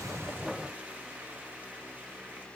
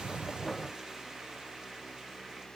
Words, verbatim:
(no speech)